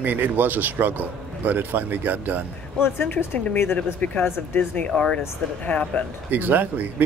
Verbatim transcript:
I mean, it was a struggle, but it finally got done. Well, it's interesting to me that it was because of Disney artists that it happened. Exactly.